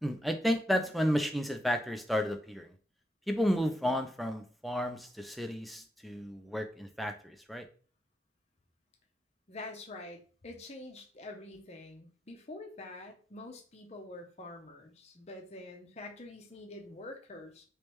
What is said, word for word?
Mm, I think that's when machines and factories started appearing. People moved on from farms to cities to work in factories, right? That's right. It changed everything. Before that, most people were farmers, but then factories needed workers.